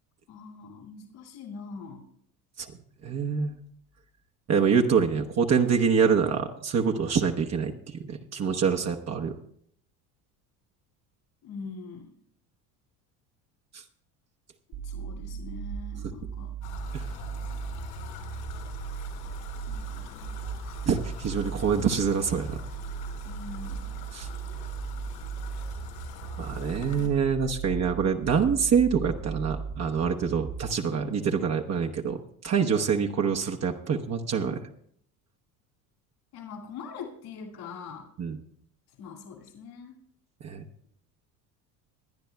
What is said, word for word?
ああ、難しいな。そうね。いやでも言う通りね、後天的にやるなら、そういうことをしないといけないっていうね、気持ち悪さやっぱあるよ。うん。そうですね。なんか、なんか、非常にコメントしづらそうやな。うん。まあね、確かにな、これ男性とかやったらな、あの、ある程度立場が似てるからないけど、対女性にこれをするとやっぱり困っちゃうよね。いや、まあ困るっていうか、うん。まあそうですね。ね